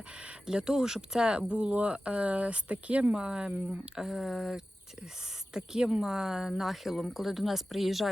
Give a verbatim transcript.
Для того, щоб це було е, з таким, е, з таким нахилом, коли до нас приїжджають